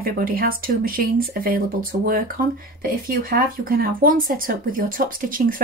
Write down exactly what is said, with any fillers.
Everybody has two machines available to work on, but if you have, you can have one set up with your top stitching thread